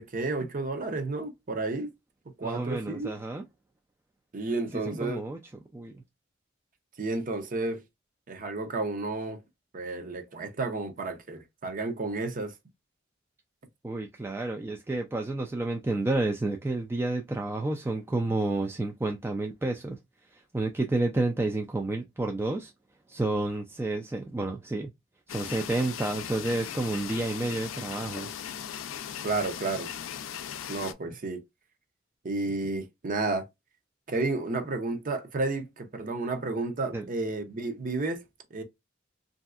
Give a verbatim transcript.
¿qué? Ocho dólares, ¿no? Por ahí, o Más o cuatro, menos, sí. ajá. Y Sí, son entonces, como ocho. Uy. sí, entonces es algo que a uno pues, le cuesta como para que salgan con esas. Uy, claro. Y es que de paso no solamente en dólares, sino que el día de trabajo son como cincuenta mil pesos. Uno que tiene treinta y cinco mil por dos son, se- se- bueno, sí, son setenta. Entonces es como un día y medio de trabajo. Claro, claro. No, pues sí. Y nada. Kevin, una pregunta, Freddy, que perdón, una pregunta. Del- Eh, vi- ¿vives?